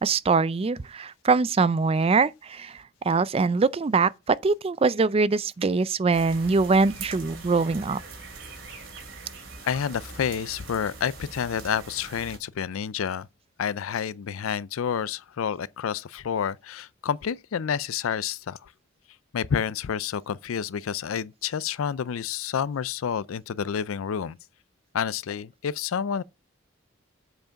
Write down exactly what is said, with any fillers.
a story from somewhere else. And looking back, what do you think was the weirdest phase when you went through growing up? I had a phase where I pretended I was training to be a ninja. I'd hide behind doors, roll across the floor, completely unnecessary stuff. My parents were so confused because I just randomly somersaulted into the living room. Honestly, if someone